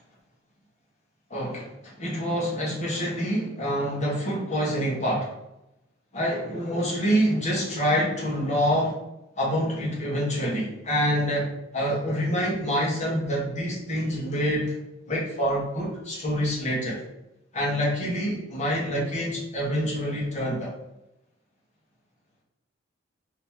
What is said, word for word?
Okay. It was especially um, the food poisoning part. I mostly just tried to laugh about it eventually and uh, remind myself that these things made make for good stories later. And luckily, my luggage eventually turned up.